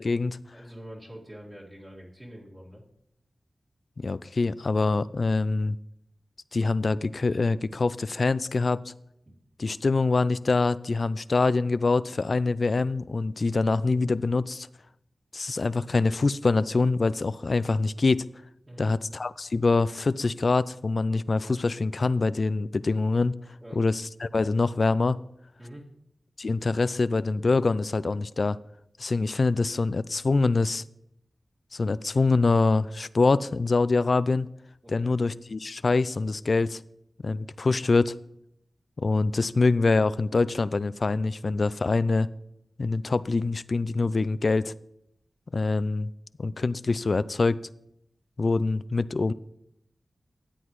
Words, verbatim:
Gegend. Also, wenn man schaut, die haben ja gegen Argentinien gewonnen, ne? Ja, okay, aber ähm, die haben da gekau äh, gekaufte Fans gehabt. Die Stimmung war nicht da. Die haben Stadien gebaut für eine W M und die danach nie wieder benutzt. Das ist einfach keine Fußballnation, weil es auch einfach nicht geht. Da Mhm. hat es tagsüber vierzig Grad, wo man nicht mal Fußball spielen kann bei den Bedingungen. Ja. Oder es ist teilweise noch wärmer. Mhm. Die Interesse bei den Bürgern ist halt auch nicht da. Deswegen, ich finde das so ein erzwungenes, so ein erzwungener Sport in Saudi-Arabien, der nur durch die Scheichs und das Geld ähm, gepusht wird. Und das mögen wir ja auch in Deutschland bei den Vereinen nicht, wenn da Vereine in den Top-Ligen spielen, die nur wegen Geld ähm, und künstlich so erzeugt wurden, mit um